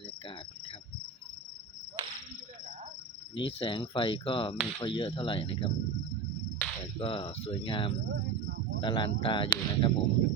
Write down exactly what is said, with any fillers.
บรรยากาศครับนี้แสงไฟก็ไม่ค่อยเยอะเท่าไหร่นะครับแต่ก็สวยงามตะลานตาอยู่นะครับผม